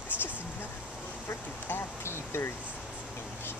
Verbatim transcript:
It's just enough freaking F P thirty-six inch.